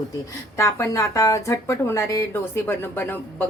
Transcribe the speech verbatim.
होते. तर आपण आता झटपट होणारे डोसे बन बन